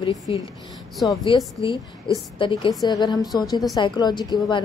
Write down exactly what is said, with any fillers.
every field. So obviously इस तरीके से अगर हम सोचें तो साइकोलॉजी के बारे